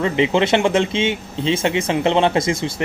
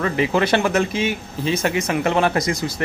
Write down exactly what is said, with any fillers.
decoration बद्दल की ही सगळी संकल्पना कशी सुचते